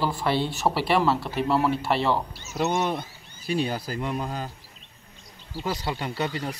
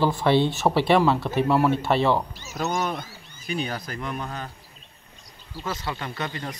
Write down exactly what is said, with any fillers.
ต้องไฟชกไปแก้มังกะทิมามันไทยออกเพราะว่าที่นี่อาศัยมามาฮะลูกก็สาวทำการเป็น